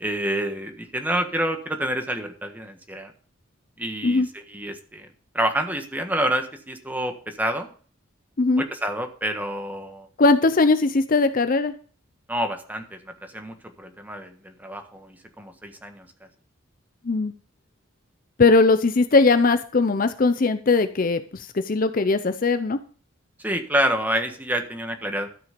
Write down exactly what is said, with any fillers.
Eh, dije: "No, quiero quiero tener esa libertad financiera", y Ujú. seguí, este, trabajando y estudiando. La verdad es que sí estuvo pesado, muy Ujú. pesado, pero ¿Cuántos años hiciste de carrera? No, bastantes, me atrasé mucho por el tema del del trabajo, hice como seis años casi. Mm. Pero los hiciste ya más como más consciente de que, pues, que sí lo querías hacer, ¿no? Sí, claro, ahí sí ya tenía una claridad